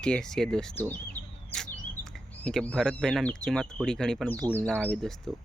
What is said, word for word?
Case છે દોસ્તો, કે ભરતભાઈના મિક્સિંગમાં થોડી ઘણી પણ ભૂલ ના આવે દોસ્તો.